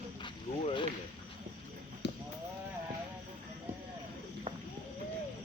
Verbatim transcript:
รู้เลยเนี่ย